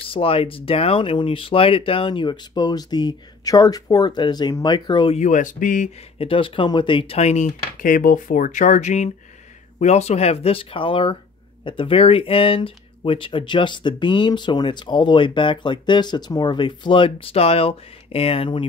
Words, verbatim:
slides down, and when you slide it down, you expose the charge port. That is a micro U S B. It does come with a tiny cable for charging. We also have this collar at the very end, which adjusts the beam, so when it's all the way back like this, it's more of a flood style, and when you